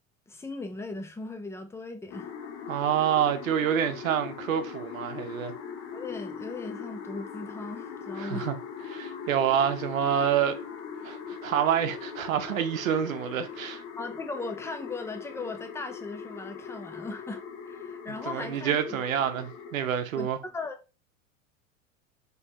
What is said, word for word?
心灵类的书会比较多一点。啊，就有点像科普吗？还是有点有点像毒鸡汤，知道吗？有啊，什么蛤蟆蛤蟆医生什么的。哦，这个我看过了，这个我在大学的时候把它看完了。然后还你觉得怎么样呢？那本书？我觉得